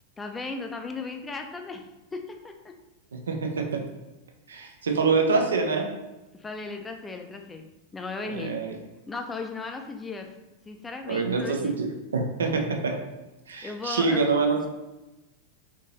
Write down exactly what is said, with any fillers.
Tá vendo? Tá vendo bem essa também. Você falou letra C, né? Eu falei letra C, letra C. Não, eu errei. É, Nossa, hoje não é nosso dia. Sinceramente, organização hoje de... eu vou. Chega, não é?